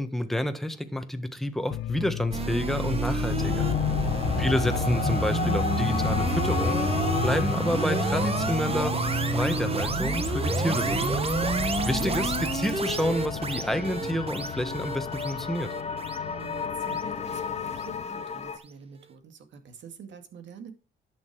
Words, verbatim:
Und moderne Technik macht die Betriebe oft widerstandsfähiger und nachhaltiger. Viele setzen zum Beispiel auf digitale Fütterung, bleiben aber bei traditioneller Weidehaltung für die Tiergesundheit. Wichtig ist, gezielt zu schauen, was für die eigenen Tiere und Flächen am besten funktioniert. Traditionelle Methoden sogar besser sind als moderne.